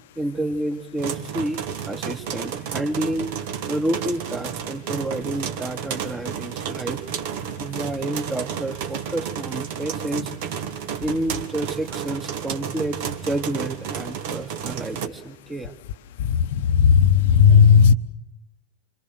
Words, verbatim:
intelligence assistant, handling routine tasks and providing data-driven insight, while doctors focus on patients' intersections, complex judgment, and personalization care.